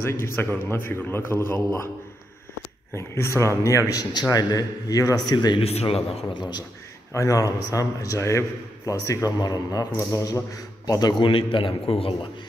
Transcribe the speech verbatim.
Gipsakardından figürler kılıq Allah. Yani lüstranın niye bir şey çıraylı, Evrostil'de illüstralardan hürmetli. Aynı aramızda acayip plastik ramlarından hürmetli. Patagonik dönem koyuq Allah.